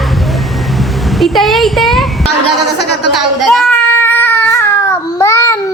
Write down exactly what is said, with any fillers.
इथे ये इथे.